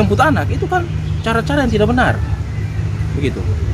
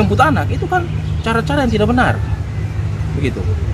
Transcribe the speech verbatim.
Jemput anak itu kan cara-cara yang tidak benar, begitu.